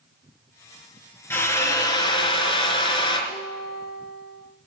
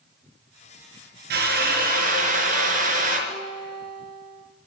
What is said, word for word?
(no speech)